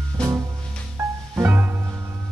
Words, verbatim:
(no speech)